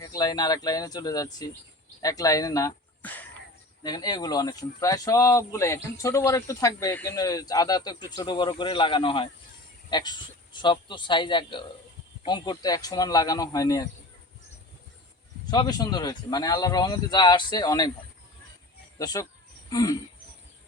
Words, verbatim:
এক লাইনে আর এক লাইনে চলে যাচ্ছি, এক লাইনে না। দেখেন এগুলো অনেক সুন্দর, প্রায় সবগুলো কিন্তু ছোটো বড়ো একটু থাকবে, কিন্তু আদা তো একটু ছোটো বড়ো করে লাগানো হয়, এক সব তো সাইজ এক অঙ্কুর তো এক সমান লাগানো হয়নি আর কি। সবই সুন্দর হয়েছে, মানে আল্লাহর রহমতে যা আসছে অনেক ভালো। দর্শক